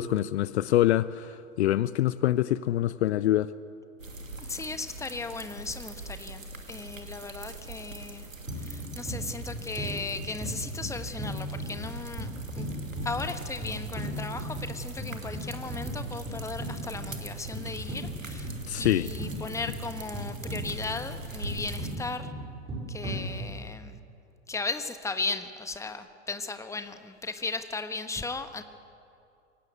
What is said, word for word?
con eso no estás sola y vemos qué nos pueden decir, cómo nos pueden ayudar. Sí, eso estaría bueno, eso me gustaría. Eh, la verdad que, no sé, siento que, que necesito solucionarlo porque no... Ahora estoy bien con el trabajo, pero siento que en cualquier momento puedo perder hasta la motivación de ir. Sí. Y poner como prioridad mi bienestar, que, que a veces está bien. O sea, pensar, bueno, prefiero estar bien yo